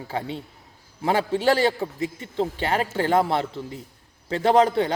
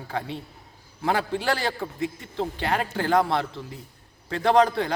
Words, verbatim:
కానీ మన పిల్లల యొక్క వ్యక్తిత్వం, క్యారెక్టర్ ఎలా మారుతుంది, పెద్దవాళ్ళతో ఎలా